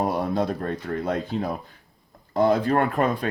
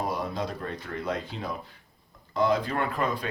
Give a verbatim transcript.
another grade three. Like, you know, uh, if you're on Chroma